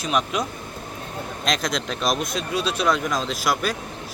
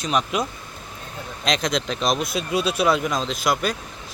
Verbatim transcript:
মাত্র এক হাজার টাকা। অবশ্যই দ্রুত চলে আসবেন আমাদের শপে।